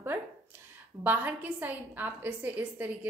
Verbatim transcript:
पर बाहर की साइड आप इसे इस तरीके